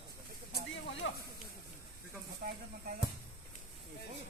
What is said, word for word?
Đi vào chưa? Đi cầm một tay, cầm một tay đó.